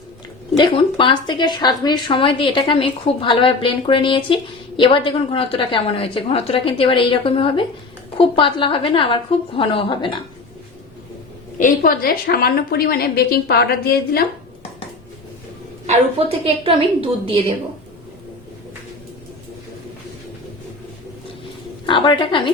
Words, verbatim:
দেখুন পাঁচ থেকে সাত মিনিট সময় দিয়ে এটাকে আমি খুব ভালোভাবে ব্লেন্ড করে নিয়েছি। এবার দেখুন ঘনত্বটা কেমন হয়েছে। ঘনত্বটা কিন্তু এবার এইরকমই হবে, খুব পাতলা হবে না আবার খুব ঘনও হবে না। এই পর্যায়ে সামান্য পরিমাণে বেকিং পাউডার দিয়ে দিলাম আর উপর থেকে একটু আমি দুধ দিয়ে দেব। আবার এটাকে আমি